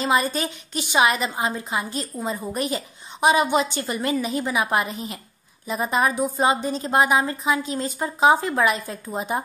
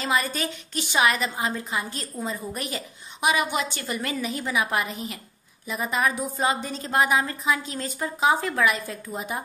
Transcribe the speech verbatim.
मारे थे कि शायद अब आमिर खान की उम्र हो गई है और अब वो अच्छी फिल्में नहीं बना पा रहे हैं। लगातार दो फ्लॉप देने के बाद आमिर खान की इमेज पर काफी बड़ा इफेक्ट हुआ था।